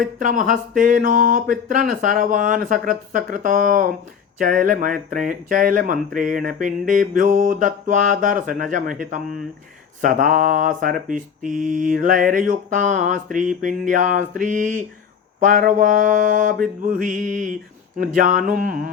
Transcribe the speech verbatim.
पित्रमहस्तेनो पित्रन् सर्वान् सकृत् सकृत चैलमैत्रे चैलमन्त्रेण पिण्डेभ्यो दत्त्वा दर्शनजमहितं सदा सर्पिष्टिर्लैर्युक्ता स्त्रीपिण्ड्या स्त्री पर्वा विद्भुहि जानुम्